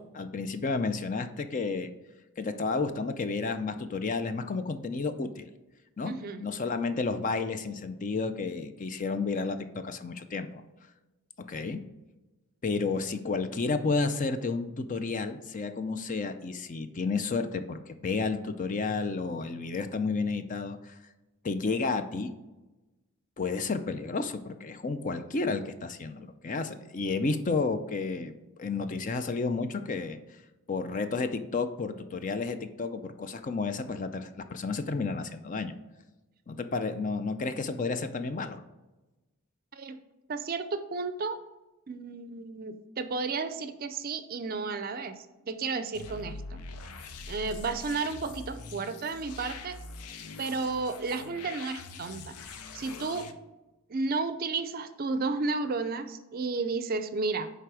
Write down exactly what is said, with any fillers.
Al principio me mencionaste que, que te estaba gustando que vieras más tutoriales, más como contenido útil, ¿no? Ujú. No solamente los bailes sin sentido que, que hicieron viral a TikTok hace mucho tiempo. Ok. Pero si cualquiera puede hacerte un tutorial, sea como sea, y si tienes suerte porque pega el tutorial o el video está muy bien editado, te llega a ti, puede ser peligroso porque es un cualquiera el que está haciendo lo que hace. Y he visto que en noticias ha salido mucho que por retos de TikTok, por tutoriales de TikTok o por cosas como esa, pues la ter- las personas se terminan haciendo daño. ¿No te pare- no, no crees que eso podría ser también malo? A ver, hasta cierto punto, mm, te podría decir que sí y no a la vez. ¿Qué quiero decir con esto? Eh, va a sonar un poquito fuerte de mi parte, pero la gente no es tonta. Si tú no utilizas tus dos neuronas y dices, mira,